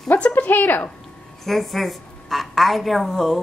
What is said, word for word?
What's a potato? This is Idaho